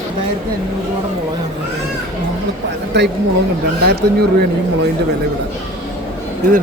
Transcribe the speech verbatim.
രണ്ടായിരത്തി അഞ്ഞൂറ് രൂപയുടെ മുളകാണ്. നമ്മൾ പല ടൈപ്പ് മുളകുണ്ട്. രണ്ടായിരത്തി അഞ്ഞൂറ് രൂപയാണ് ഈ മുളകിൻ്റെ വില ഇവിടെ. ഇത്